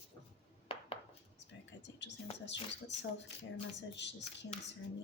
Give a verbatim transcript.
Spirit guides, angels, ancestors, what self-care message does Cancer need?